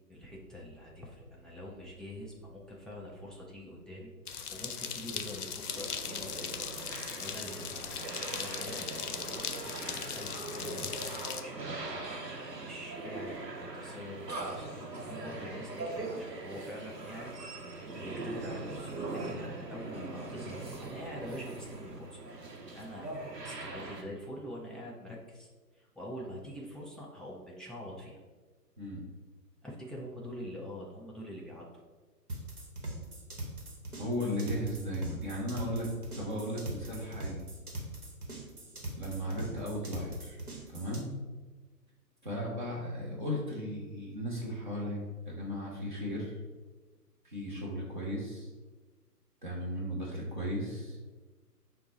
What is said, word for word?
الحتة اللي هتفرق، أنا لو مش جاهز ما ممكن فعلا الفرصة تيجي قدامي، وممكن تيجي قدامي الفرصة الأخيرة زي وأنا اللي تبقى مش قادر أتصور خالص. في بعض الناس تكتب هو فعلا قاعد يجتهد على نفسه، لكن أول ما تظهر أنا قاعد يا باشا مستني الفرصة، أنا مستعد زي الفل وأنا قاعد مركز، وأول ما هتيجي الفرصة هقوم متشعوط فيها. امم أفتكر هم دول اللي اه هم دول اللي بيعدوا. هو اللي جاهز دايما. يعني انا اقول لك، طب اقول لك مثال حي. لما عرفت اوتلاير تمام، فقلت للناس اللي حواليا يا جماعه في خير، في شغل كويس تعمل منه دخل كويس،